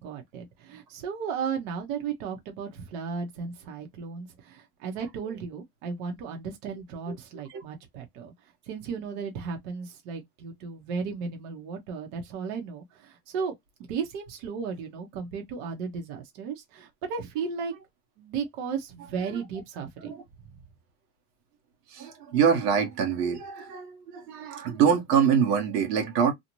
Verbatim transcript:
Got it. So uh, now that we talked about floods and cyclones, as I told you, I want to understand droughts like much better. Since you know that it happens like due to very minimal water, that's all I know. So they seem slower, you know, compared to other disasters, but I feel like they cause very deep suffering. You're right, Tanvir. Don't come in one day. Like drought